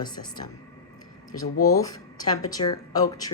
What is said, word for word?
system. There's a wolf, temperature, oak tree.